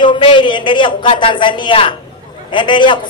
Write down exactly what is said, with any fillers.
Meli, endelea kukaa Tanzania. Endelea